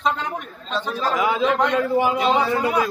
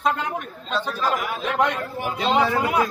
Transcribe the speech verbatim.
भाई